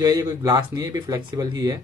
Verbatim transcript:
जो है ये कोई ग्लास नहीं है, भी फ्लेक्सिबल ही है।